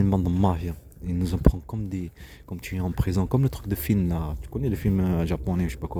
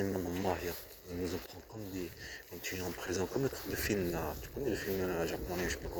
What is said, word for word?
Il nous en prend comme des, comme tu es en présent, comme le truc de film là. Tu connais le film japonais, je sais pas quoi.